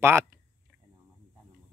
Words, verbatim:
Apat.